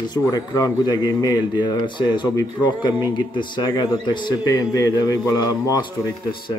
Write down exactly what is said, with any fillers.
suur ekraan kuidagi ei meeldi ja see sobib rohkem mingitesse ägedatesse B M W-de võib-olla maasturitesse.